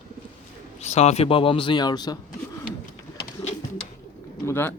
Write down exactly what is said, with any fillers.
Safi babamızın yavrusu. Bu da